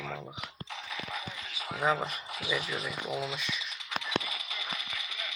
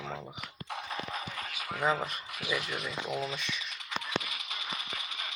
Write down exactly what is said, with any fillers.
Malıq. Nə var? Sizə görək, olmuş şükür.